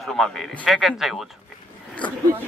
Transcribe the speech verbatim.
Sumavere. Check and say